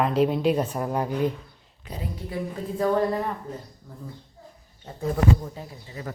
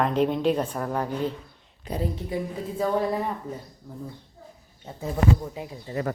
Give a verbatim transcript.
भांडे बिंडे घसायला लागले कारण की गणपती जवळ आला ना आपलं, म्हणून आता हे बघा गोट्या घालतात. हे बघ